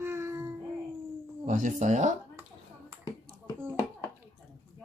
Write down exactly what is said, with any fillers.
맛있어요?